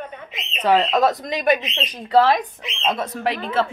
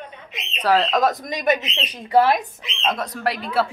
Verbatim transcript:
So I got some new baby fishies, guys. I got some baby guppies.